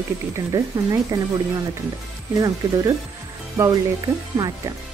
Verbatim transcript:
കിട്ടിയിട്ടുണ്ട്. നന്നായി തന്നെ പൊടിഞ്ഞു വന്നിട്ടുണ്ട്. ഇനി നമുക്കിതൊരു ബൗളിലേക്ക് മാറ്റാം.